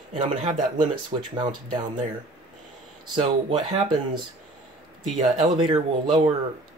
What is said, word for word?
and I'm going to have that limit switch mounted down there. So what happens, the uh, elevator will lower